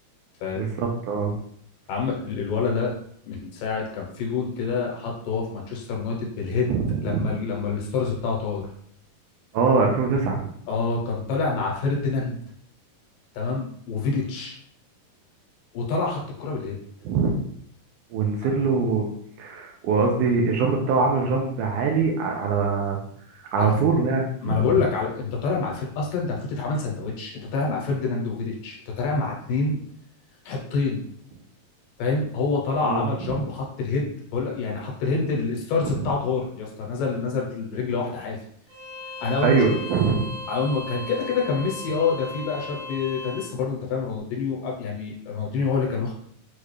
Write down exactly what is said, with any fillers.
فاهم. بالظبط اه. عم الولد ده من ساعه كان في جول كده حطه هو في مانشستر يونايتد بالهيد لما لما الستارز بتاعه طار. اه ألفين وتسعة. اه كان طالع مع فيرديناند تمام وفيديتش، وطلع حط الكرة بالهيد. ونزل له، وقصدي الجامب بتاعه عمل جامب عالي على على على طول يعني. ما انا بقول لك على... انت طالع مع فيرد اصلا، انت المفروض تتعمل سندوتش، انت طالع مع فيرديناند وفيديتش، انت طالع مع اتنين حطين. فاهم. هو طلع عمل مم. جامب حط الهيد، بقول لك يعني حط الهيد الستارز بتاعه طار يا اسطى، نزل نزل برجل واحده عادي. انا اول ما ايوه. شفت، اول ما كان كده كده كان ميسي اه ده في بقى شاب كان لسه برضه انت فاهم رونالدينيو، يعني رونالدينيو هو اللي كان واخد